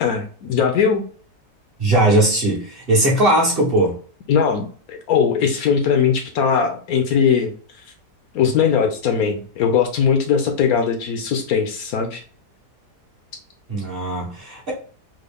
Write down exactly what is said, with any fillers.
Já viu? Já, já assisti. Esse é clássico, pô. Não. Ou esse filme pra mim, tipo, tá entre os melhores também. Eu gosto muito dessa pegada de suspense, sabe? Ah.